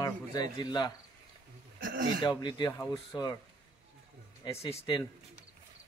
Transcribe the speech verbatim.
হোজাই জিলা P W D হাউসৰ assistant